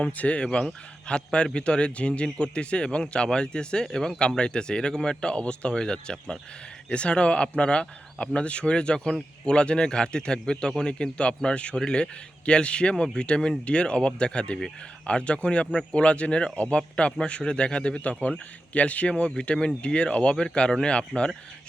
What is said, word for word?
কমছে এবং হাত পায়ের ভিতরে ঝিনঝিন করতেছে এবং চাবাইতেছে এবং কামড়াইতেছে, এরকম একটা অবস্থা হয়ে যাচ্ছে আপনার। এছাড়াও আপনারা আপনাদের শরীরে যখন কোলাজেনের ঘাটতি থাকবে তখনই কিন্তু আপনার শরীরে ক্যালসিয়াম ও ভিটামিন ডি এর অভাব দেখা দেবে। আর যখনই আপনার কোলাজেনের অভাবটা আপনার শরীরে দেখা দেবে তখন ক্যালসিয়াম ও ভিটামিন ডি এর অভাবের কারণে আপনার